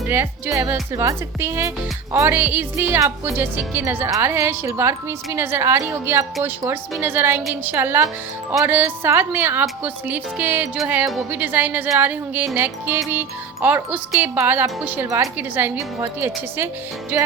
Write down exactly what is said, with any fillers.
dress जो है वह सिलवा सकते हैं और ईज़िली आपको जैसे कि नज़र आ रहा है शलवार कमीज़ भी नज़र आ रही होगी, आपको शॉर्ट्स भी नज़र आएंगे इंशाल्लाह और साथ में आपको स्लीव्स के जो है वो भी डिज़ाइन नज़र आ रहे होंगे, नेक के भी और उसके बाद आपको शलवार की डिज़ाइन भी बहुत ही अच्छे से जो है